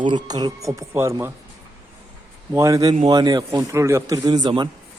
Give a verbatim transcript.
Vuruk, kırık, kopuk var mı? Muayeneden muayeneye kontrol yaptırdığınız zaman